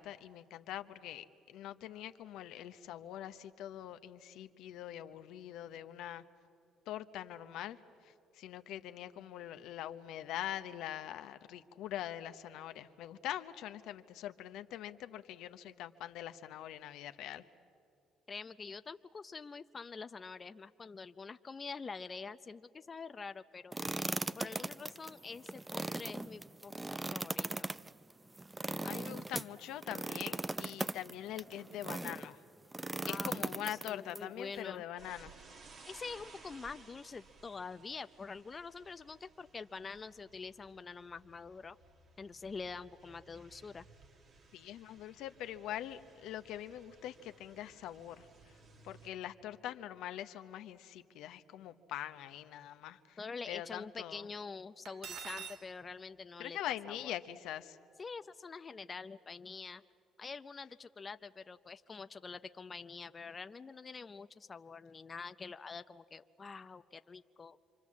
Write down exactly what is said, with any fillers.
y me encantaba porque no tenía como el, el sabor así todo insípido y aburrido de una torta normal, sino que tenía como la la humedad y la ricura de la zanahoria. Me gustaba mucho, honestamente, sorprendentemente porque yo no soy tan fan de la zanahoria en la vida real. Créeme que yo tampoco soy muy fan de la zanahoria, es más, cuando algunas comidas la agregan, siento que sabe raro, pero por alguna razón ese postre es mi postre favorito. A mí me gusta mucho también y también el que es de banano, que es Ah, como una sí, torta muy también, pero bueno. de banano. Ese es un poco más dulce todavía, por alguna razón, pero supongo que es porque el banano se utiliza un banano más maduro, entonces le da un poco más de dulzura. Sí, es más dulce, pero igual lo que a mí me gusta es que tenga sabor, porque las tortas normales son más insípidas, es como pan ahí nada más, Solo le pero echan un tanto... pequeño saborizante, pero realmente no Creo le que da sabor. vainilla quizás. Sí, esas son las generales, vainilla. Hay algunas de chocolate, pero es como chocolate con vainilla, pero realmente no tienen mucho sabor ni nada que lo haga como que, wow, qué rico.